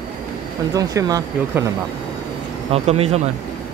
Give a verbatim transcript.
很重训吗？有可能吧。好，各位民众们，